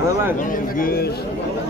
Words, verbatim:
Good.